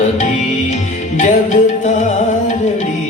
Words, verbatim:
जगतारडी